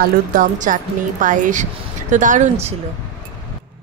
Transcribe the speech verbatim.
আলুর দম, চাটনি, পায়েস, তো দারুণ ছিল।